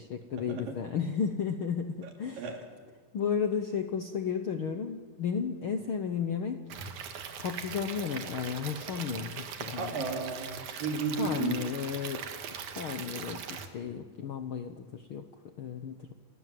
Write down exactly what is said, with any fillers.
Teşekkür değiliz yani. Bu arada şey konusuna geri dönüyorum. Benim en sevmediğim yemek patlıcanlı yemekler yani. Hoşlanmıyorum. Karnıyarık, karnıyarık işte yok imam bayıldıdır, yok e, nedir o?